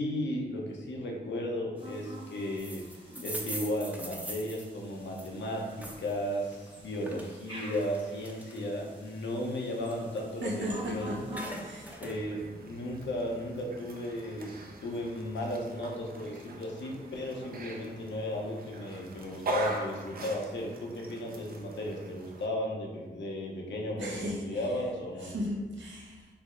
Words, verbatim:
Y lo que sí recuerdo es que, es que igual materias como matemáticas, biología, ciencia, no me llamaban tanto la atención. Eh, nunca, nunca tuve, tuve malas notas, por decirlo así, pero simplemente no era algo que me, me gustaba, que disfrutaba hacer. ¿Tú qué opinas de esas materias? ¿Te gustaban de, de pequeño cuando estudiabas o no?